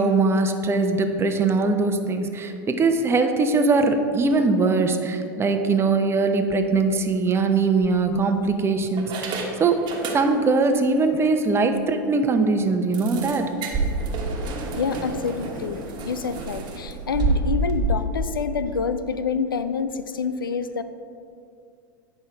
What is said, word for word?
trauma, stress, depression, all those things. Because health issues are even worse, like you know, early pregnancy, anemia, complications. So some girls even face life-threatening conditions. You know that. Yeah, absolutely. You said right. And even doctors say that girls between ten and sixteen face the